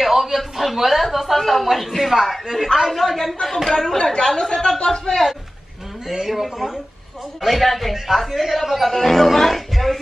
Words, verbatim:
Obvio, tus almohadas no están tan buenas. Sí, va. Ay, no, ya necesito comprar una. Ya no sé tantas feas. Sí, ¿cómo? Así de que la patata de tomar.